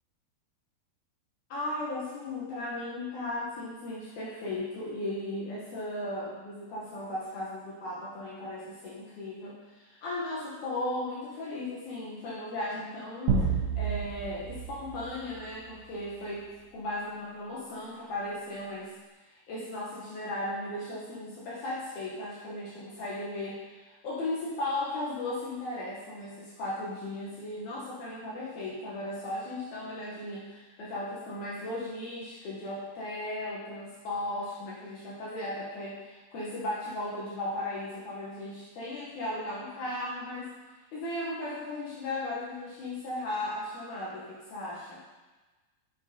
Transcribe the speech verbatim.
Ai, assim, pra mim tá simplesmente perfeito. E essa visitação das casas do Papa também parece ser incrível. Ah, nossa, tô muito feliz, assim, foi uma viagem tão é, espontânea, né? Porque foi com base numa promoção que apareceu, mas esse nosso itinerário me deixou, assim, super satisfeita. Acho que a gente consegue ver o principal que as duas se interessam nesses quatro dias. E, nossa, pra mim tá perfeito. Agora é só a gente dar uma olhadinha naquela questão mais logística, de hotel, transporte, como é que a gente vai fazer, até porque com esse bate-volta de Valparaíso, talvez a gente tenha que alugar um carro, mas isso aí é uma coisa que a gente vê agora que a gente encerrar a chamada. O que que você acha?